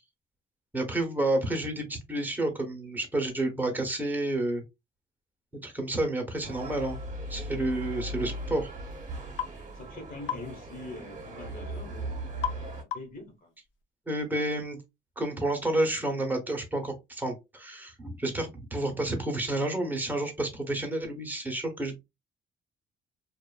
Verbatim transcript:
Et après, bah, après j'ai eu des petites blessures, comme, je sais pas, j'ai déjà eu le bras cassé, euh, des trucs comme ça, mais après, c'est normal, hein. C'est le, c'est le sport. Ça te fait quand même parler aussi euh, pas mal d'argent. Ça paye bien, quoi. Euh, ben, comme pour l'instant, là, je suis en amateur, je suis pas encore. Enfin, j'espère pouvoir passer professionnel un jour, mais si un jour je passe professionnel, oui, c'est sûr que je